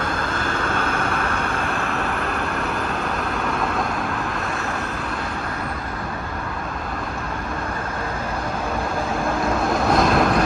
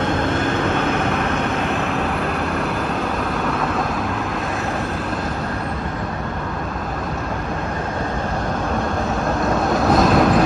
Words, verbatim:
(no speech)